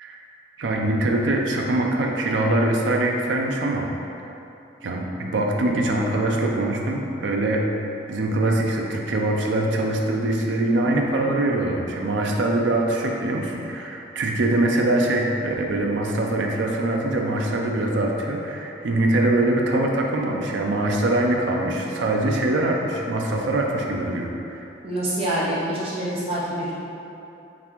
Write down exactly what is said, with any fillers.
Ya İngiltere'de şaka maka kiralar vesaire yükselmiş ama ya bir baktım geçen arkadaşla konuştum. Böyle bizim klasik işte Türk kebapçılar çalıştırdığı işçileri yine aynı paraları veriyorlar. Şey, maaşlarda bir artış yok biliyor musun? Türkiye'de mesela şey böyle, böyle masraflar enflasyon artınca maaşlar da biraz artıyor. İngiltere böyle bir tavır takınmamış yani maaşlar aynı kalmış. Sadece şeyler artmış, masraflar artmış gibi duruyor. Nasıl yani? İşçilerin saati bir.